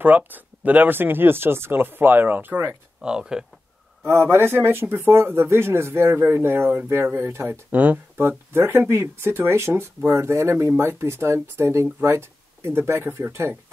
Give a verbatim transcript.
propped, that everything in here is just going to fly around. Correct. Oh, okay. Uh, but as I mentioned before, the vision is very, very narrow and very, very tight. Mm-hmm. But there can be situations where the enemy might be stand standing right in the back of your tank.